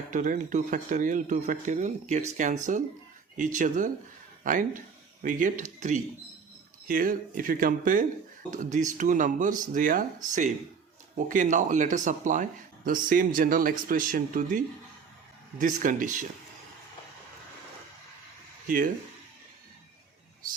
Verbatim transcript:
factorial, two factorial, two factorial gets cancelled each other and we get three. Here if you compare these two numbers, they are same. Okay, now let us apply the same general expression to the this condition. Here